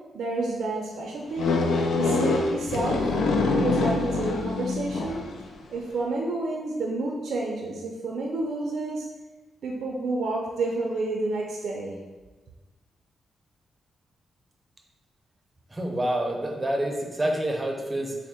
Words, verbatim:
There's that special thing, the scene itself feels like it's a conversation. If Flamengo wins, the mood changes. If Flamengo loses, people will walk differently the next day. Wow, th- that is exactly how it feels